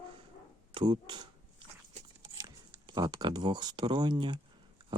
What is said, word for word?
Тут платка двохстороння.